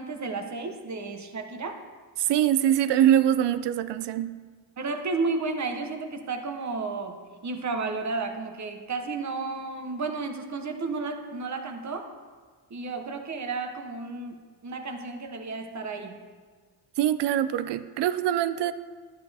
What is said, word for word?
Antes de las seis de Shakira. Sí, sí, sí, también me gusta mucho esa canción. ¿Verdad que es muy buena? Y yo siento que está como infravalorada, como que casi no, bueno, en sus conciertos no la, no la cantó y yo creo que era como un- una canción que debía estar ahí. Sí, claro, porque creo justamente